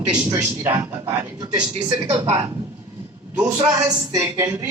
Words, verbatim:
Testosterone का कार्य, जो टेस्टिस से निकलता है। दूसरा है सेकेंडरी